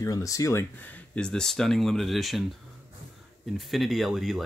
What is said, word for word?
Here on the ceiling is this stunning limited edition infinity L E D light.